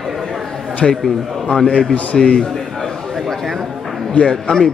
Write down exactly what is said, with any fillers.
taping on A B C. Like what channel? Yeah, I mean